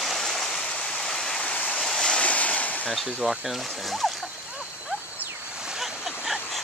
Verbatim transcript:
Now she's walking in the sand.